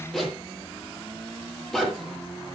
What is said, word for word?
(no speech)